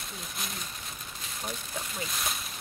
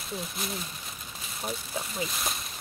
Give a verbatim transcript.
そうですね。はい、じゃあもういいか。